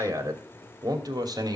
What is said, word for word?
I added, won't do us any